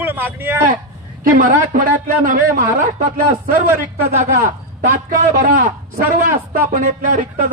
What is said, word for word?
मागणी आहे की मराठवाड्यातल्या नव्हे महाराष्ट्रातल्या सर्व रिक्त जागा तात्काळ भरा. सर्व आस्थापनेतल्या रिक्त